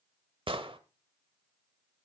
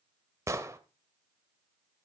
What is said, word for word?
(no speech)